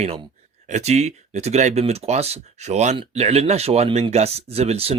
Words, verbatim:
ኮይኖም እቲ ንትግራይ ብምድቋስ ሸዋን ልዕልና ሸዋን መንጋስ ዝብል